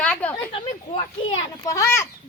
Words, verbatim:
કાગળ તમે ખોકી આને પહાત